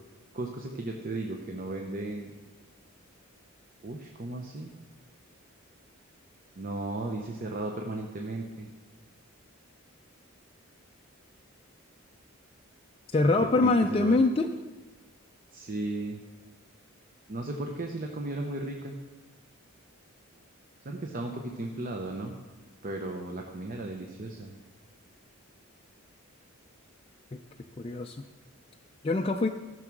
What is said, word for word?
cosas que yo te digo que no venden. Uy, ¿cómo así? No, dice cerrado permanentemente. ¿Cerrado permanentemente? Sí. No sé por qué, si la comida era muy rica. Saben que estaba un poquito inflado, ¿no? Pero la comida era deliciosa. Qué, qué curioso. Yo nunca fui.